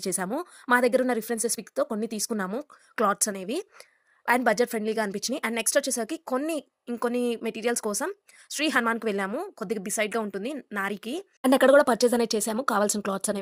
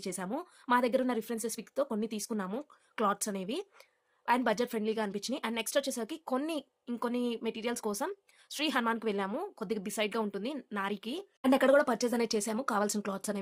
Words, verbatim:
చేసాము. మా దగ్గర ఉన్న రిఫరెన్సెస్ పిక్తో కొన్ని తీసుకున్నాము క్లాత్స్ అనేవి అండ్ బడ్జెట్ ఫ్రెండ్లీగా అనిపించినాయి. అండ్ నెక్స్ట్ వచ్చేసరికి కొన్ని ఇంకొన్ని మెటీరియల్స్ కోసం శ్రీ హనుమాన్కి వెళ్ళాము, కొద్దిగా బిసైడ్గా ఉంటుంది నారికి. అండ్ అక్కడ కూడా పర్చేస్ అనేది చేసాము కావాల్సిన క్లాత్స్ అనేవి.